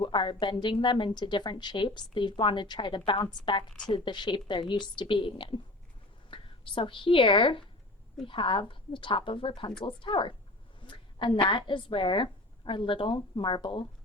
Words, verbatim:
are bending them into different shapes, they want to try to bounce back to the shape they're used to being in. So here we have the top of Rapunzel's tower, and that is where our little marble